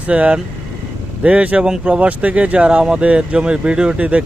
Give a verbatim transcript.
দেশ এবং প্রবাস থেকে যারা আমাদের জমির ভিডিওটি দেখ